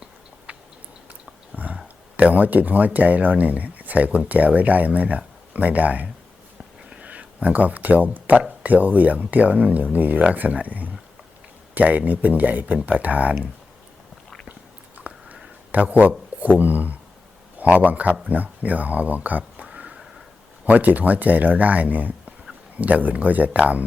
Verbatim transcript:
แต่หัวจิตหัวใจเราเนี่ยใส่กุญแจไว้ได้ไหมล่ะไม่ได้มันก็เที่ยวปัดเที่ยวเหวี่ยงเที่ยวนั่นอยู่ในลักษณะอย่างใจนี้เป็นใหญ่เป็นประธานถ้าควบคุมหอบังคับเนาะเรียกว่าหอบังคับหัวจิตหัวใจเราได้เนี่ยอย่างอื่นก็จะตาม